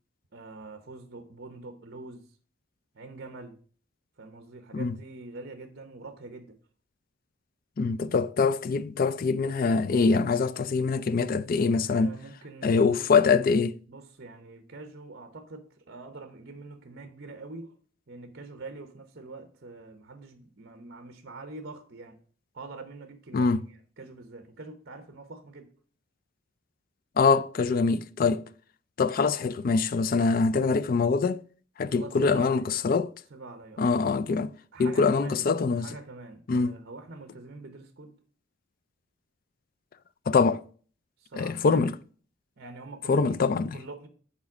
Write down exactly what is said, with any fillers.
آه، فستق، بندق، لوز، عين جمل. فاهم قصدي؟ الحاجات مم. دي غالية جدا وراقية جدا. انت بتع- تعرف تجيب تعرف تجيب منها ايه؟ يعني عايز اعرف تعرف تجيب منها كميات قد ايه مثلا؟ آه، آه، ممكن. وفي وقت قد ايه؟ بص يعني الكاجو اعتقد اقدر اجيب منه كميه كبيره قوي، لان الكاجو غالي وفي نفس الوقت آه، محدش ما ما- مش عليه ضغط يعني. فاقدر منه اجيب كميه امم كبيره الكاجو بالذات، والكاجو انت عارف ان هو فخم جدا. اه، كاجو جميل. طيب طب خلاص، حلو ماشي، خلاص انا هعتمد عليك في الموضوع ده. هتجيب خلاص كل سيبها انواع عليا. المكسرات. سيبها عليا اه. اه اه اجيب اجيب حاجه كل انواع كمان. المكسرات ونوزع. حاجه كمان آه، امم هو احنا ملتزمين بدريس كود. اه طبعا. آه الصراحه فورمال. يعني هم كلهم فورمال طبعا. كلهم